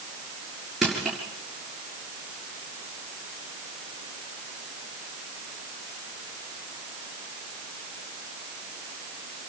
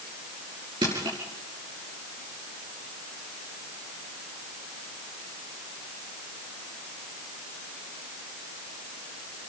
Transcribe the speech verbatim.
(no speech)